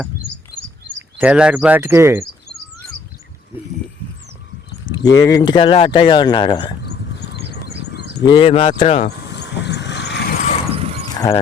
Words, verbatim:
తెల్లారిపాటికి ఏడింటికల్లా అట్టగా ఉన్నారు. ఏ మాత్రం